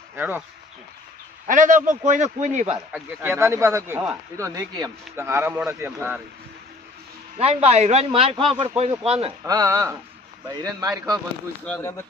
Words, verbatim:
હેડો અરે તો કોઈને કોઈ નહીં પાછા કેતા નહીં પાછા કોઈ એ તો નેકી એમ હારા મોડા છે એમ સારી ના બૈરોને માર ખાવ પણ કોઈનું કોને હા હા બૈરાને માર ખાવ પણ કોઈ